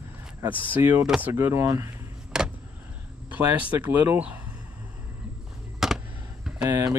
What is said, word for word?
That's sealed. That's a good one. Plastic little. And we